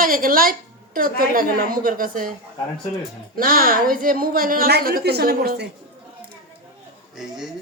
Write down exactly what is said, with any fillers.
লাগে লাইট তো লাগে না মুখের কাছে কারেন্ট চলে গেছে না ওই যে মোবাইলের আলো পিছনে পড়ছে এই যে